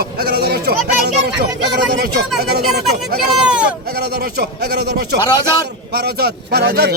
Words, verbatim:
এগারো হাজার পাঁচশো এগারো হাজার পাঁচশো এগারো হাজার পাঁচশো এগারো হাজার পাঁচশো এগারো হাজার পাঁচশো এগারো হাজার পাঁচশো বারো হাজার বারো হাজার বারো হাজার